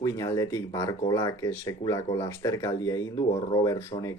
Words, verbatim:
Queen aldetik barkolak sekulako lasterkaldi egin du, hor Robertsonek